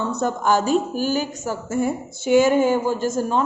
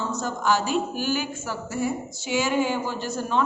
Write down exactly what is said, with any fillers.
हम सब आदि लिख सकते हैं। शेर है वो जैसे नॉन